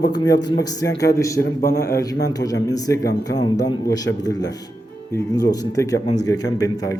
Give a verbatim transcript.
Bakım yaptırmak isteyen kardeşlerim bana Ercüment Hocam Instagram kanalından ulaşabilirler. Bilginiz olsun. Tek yapmanız gereken beni takip